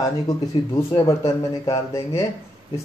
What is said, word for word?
पानी को किसी दूसरे बर्तन में निकाल देंगे। इस